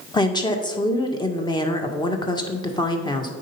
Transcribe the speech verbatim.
Planchette saluted in the manner of one accustomed to fine houses.